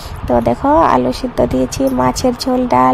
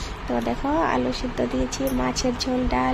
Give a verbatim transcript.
তো দেখো আলু সিদ্ধ দিয়েছি, মাছের ঝোল, ডাল।